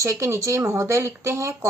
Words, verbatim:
छह के नीचे ये महोदय लिखते हैं,